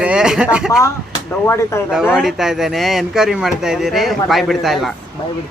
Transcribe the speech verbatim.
ದೌಡಾಡಿತಾ ಇದ್ದಾನೆ, ಎನ್ಕ್ವೈರಿ ಮಾಡ್ತಾ ಇದ್ದೀರಿ, ಬಾಯ್ ಬಿಡ್ತಾ ಇಲ್ಲ.